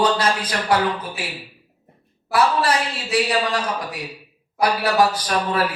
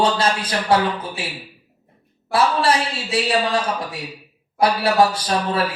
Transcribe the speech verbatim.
Huwag natin siyang palungkutin. Pangunahing ideya, mga kapatid, paglabag sa moralidad.